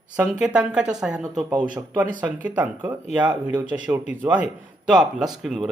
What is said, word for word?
संकेतांकाच्या सहाय्याने तो पाहू शकतो आणि संकेतांक या व्हिडिओच्या शेवटी जो आहे तो आपला स्क्रीनवर